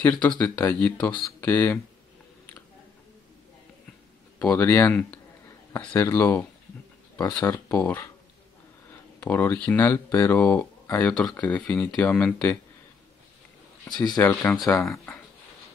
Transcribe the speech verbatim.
ciertos detallitos que podrían hacerlo pasar por por original, pero hay otros que definitivamente sí se alcanza